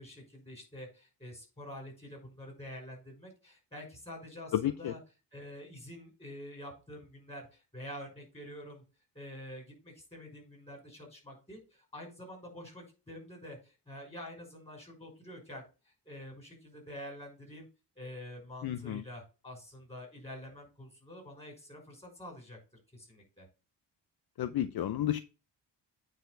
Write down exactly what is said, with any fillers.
bir şekilde, işte, eee, spor aletiyle bunları değerlendirmek belki sadece Tabii ki. aslında, eee, izin, eee, yaptığım günler veya örnek veriyorum, eee, gitmek istemediğim günlerde çalışmak değil, aynı zamanda boş vakitlerimde de, eee, ya en azından şurada oturuyorken, eee, bu şekilde değerlendireyim, eee, Hı hı. mantığıyla aslında ilerlemem konusunda da bana ekstra fırsat sağlayacaktır kesinlikle. Tabii ki. Onun dış